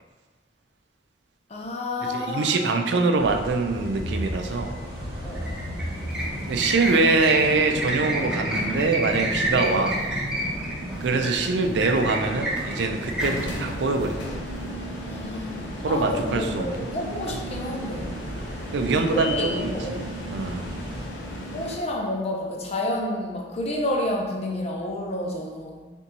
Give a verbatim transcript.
아 임시 방편으로 만든 느낌이라서 실외에 전용으로 갔는데 만약에 비가 와 그래서 실내로 가면은 이제 그때부터 다 꼬여버려요. 서로 만족할 수 없고 꼭 싶긴 한데 위험보다는 조금 있지. 꽃이랑 뭔가 그 자연 막 그리너리한 분위기랑 어우러져서